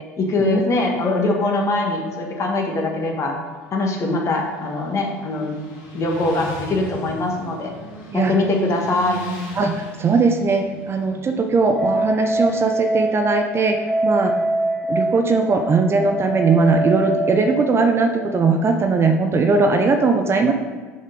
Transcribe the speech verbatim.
行くね、あの、旅行の前にそうやって考えていただければ、楽しくまた、あのね、あの、旅行ができると思いますので、やってみてください。あ、そうですね。あの、ちょっと今日お話をさせていただいて、まあ、旅行中のこの安全のためにまだいろいろやれることがあるなってことが分かったので、本当いろいろありがとうございます。